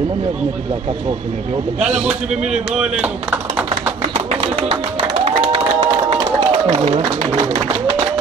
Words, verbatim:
אם אני אוהב נגיד להקת רוק, אני אביא אותם. יאללה, משה ומירי, בואו אלינו.